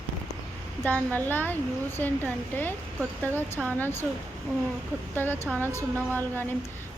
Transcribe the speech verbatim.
దానివల్ల యూస్ ఏంటంటే కొత్తగా ఛానల్స్ కొత్తగా ఛానల్స్ ఉన్నవాళ్ళు కానీ